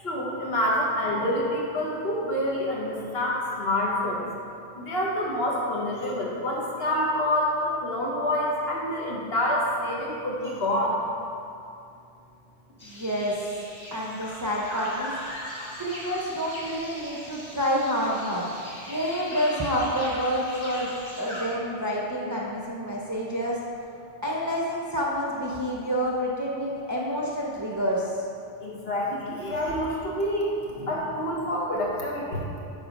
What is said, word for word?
True, imagine elderly people who barely understand smartphones. They are the most vulnerable. One scam call, one clone voice, and their entire saving could be gone. Yes, and the sad part is criminals don't even need to try hard now. A I does half the work for uh, them, writing convincing messages, analyzing someone's behavior, pretending emotional triggers. Exactly. A I used to be a tool for productivity.